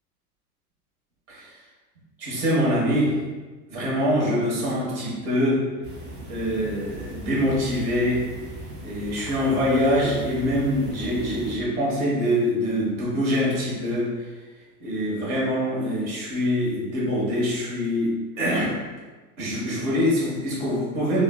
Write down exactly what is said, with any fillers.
Tu sais, mon ami, vraiment, je me sens un petit peu euh, démotivé. Et je suis en voyage et même j'ai j'ai- j'ai pensé de, de- de bouger un petit peu. Et vraiment, euh, je suis débordé. Je suis. Je, je voulais. Est-ce que vous pouvez